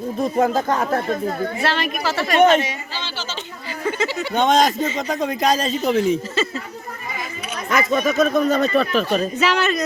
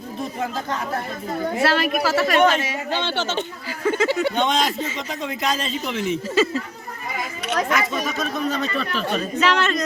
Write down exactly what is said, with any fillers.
জামাই কি কথা ফের পারে জামাই কথা জামাই আজকে কথা কবি কাল আসি কবি নি আজ কথা করে কম জামাই টট টট করে জামাই